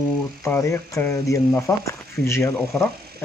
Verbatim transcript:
طريق ديال النفق في الجهة الأخرى.